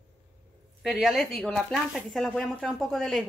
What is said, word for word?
Pero ya les digo, la planta, aquí se las voy a mostrar un poco de lejos.